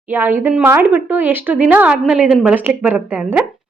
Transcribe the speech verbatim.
ಯಾ ಇದನ್ನು ಮಾಡಿಬಿಟ್ಟು ಎಷ್ಟು ದಿನ ಆದಮೇಲೆ ಇದನ್ನು ಬಳಸ್ಲಿಕ್ಕೆ ಬರುತ್ತೆ ಅಂದರೆ